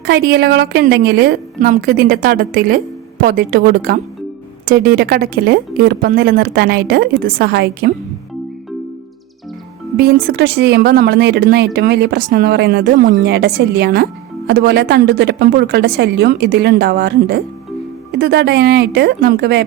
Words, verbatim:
കരിയിലകളൊക്കെ ഉണ്ടെങ്കിൽ നമുക്ക് ഇതിൻ്റെ തടത്തിൽ പൊതിട്ട് കൊടുക്കാം. ചെടിയുടെ കടക്കിൽ ഈർപ്പം നിലനിർത്താനായിട്ട് ഇത് സഹായിക്കും. ബീൻസ് കൃഷി ചെയ്യുമ്പോൾ നമ്മൾ നേരിടുന്ന ഏറ്റവും വലിയ പ്രശ്നം എന്ന് പറയുന്നത് മുഞ്ഞയുടെ ശല്യമാണ്. അതുപോലെ തണ്ടുതുരപ്പൻ പുഴുക്കളുടെ ശല്യവും ഇതിലുണ്ടാവാറുണ്ട്. ഇത് തടയാനായിട്ട് നമുക്ക്